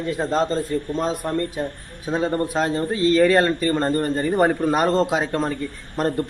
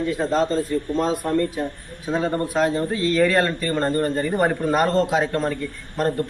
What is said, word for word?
చేసిన దాతలు శ్రీ కుమారస్వామి చంద్రలతమ్మకు సహాయం చేయడంతో ఈ ఏరియాలను తిరిగి మనం అందివ్వడం జరిగింది. వాళ్ళు ఇప్పుడు నాలుగో కార్యక్రమానికి మన